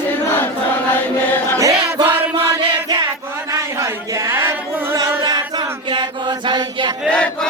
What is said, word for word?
घरमा लेखेको नै है क्या, बुढौला चम्केको छैन क्या।